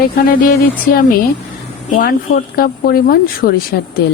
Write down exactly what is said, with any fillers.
এখানে দিয়ে দিচ্ছি আমি ওয়ান ফোর্থ কাপ পরিমাণ সরিষার তেল।